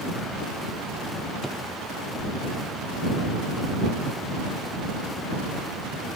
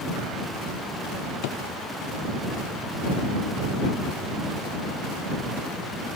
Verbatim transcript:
(no speech)